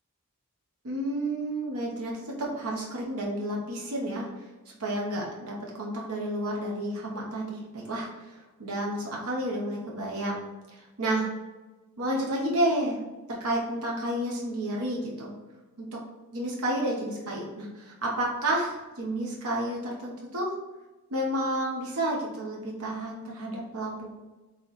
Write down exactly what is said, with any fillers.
Baik, ternyata tetap harus kering dan dilapisin ya, supaya nggak dapat kontak dari luar dari hama tadi. Baiklah, udah masuk akal nih, udah mulai kebayang. Nah, mau lanjut lagi deh, terkait tentang kayunya sendiri gitu. Untuk jenis kayu deh, jenis kayu. Nah, apakah jenis kayu tertentu tuh memang bisa gitu lebih tahan terhadap pelapu?